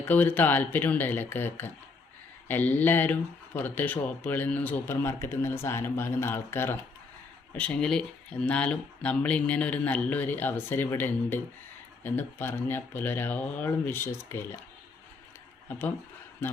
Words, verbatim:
ഒക്കെ ഒരു താല്പര്യം ഉണ്ടായില്ല കേൾക്കാൻ. എല്ലാവരും പുറത്തെ ഷോപ്പുകളിൽ നിന്നും സൂപ്പർ മാർക്കറ്റിൽ നിന്നും സാധനം വാങ്ങുന്ന ആൾക്കാരാണ്. പക്ഷേങ്കിൽ എന്നാലും നമ്മളിങ്ങനെ ഒരു നല്ലൊരു അവസരം ഇവിടെ ഉണ്ട് എന്ന് പറഞ്ഞാൽ പോലും ഒരാളും വിശ്വസിക്കില്ല. അപ്പം